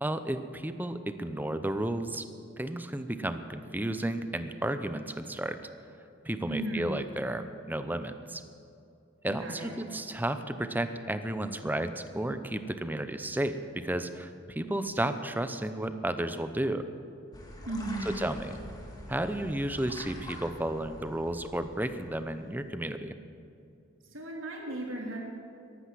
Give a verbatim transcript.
Well, if people ignore the rules, things can become confusing and arguments can start. People may feel Hmm. like there are no limits. It Got also it. gets tough to protect everyone's rights or keep the community safe because people stop trusting what others will do. So tell Hmm. me, how do you usually see people following the rules or breaking them in your community? So in my neighborhood,